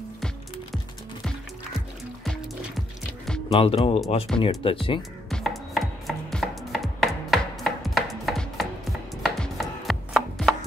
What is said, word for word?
நாலு தடவை வாஷ் பண்ணி எடுத்தாச்சு.